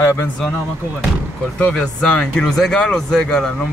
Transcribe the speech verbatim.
היה בן זונה, מה קורה? הכל טוב, יא זין. כאילו זה גל או זה גל? אני לא